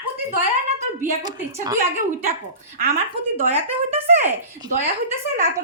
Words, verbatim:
প্রতি দয়া না তোর বিয়া করতে ইচ্ছা তুই আগে উইটা কো আমার প্রতি দয়াতে হইতাছে দয়া হইতাছে না